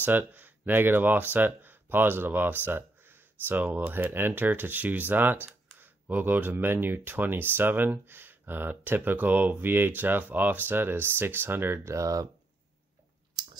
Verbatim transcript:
offset, negative offset, positive offset. So we'll hit enter to choose that. We'll go to menu twenty-seven. Uh, typical V H F offset is six hundred, uh,